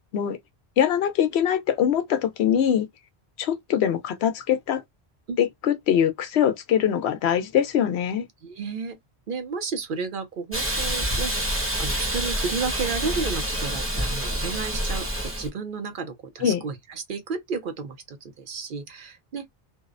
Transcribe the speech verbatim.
もうやらなきゃいけないって思った時に、ちょっとでも片付けたでいくっていう癖をつけるのが大事ですよね。ねえ。ね、もしそれがこう本当ね、あの人に振り分けられるようなことだったらもうお願いしちゃうって自分の中のこうタええ、スクを減らしていくっていうことも一つですし、ね、